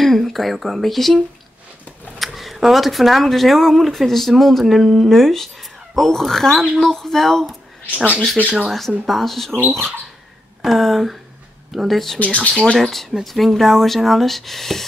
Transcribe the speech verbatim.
Dat kan je ook wel een beetje zien. Maar wat ik voornamelijk dus heel erg moeilijk vind is de mond en de neus. Ogen gaan nog wel. Nou is dit wel echt een basisoog. Uh, nou, dit is meer gevorderd met wenkbrauwers en alles.